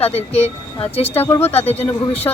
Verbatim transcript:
তাদেরকে চেষ্টা করব তাদের জন্য ভবিষ্যৎ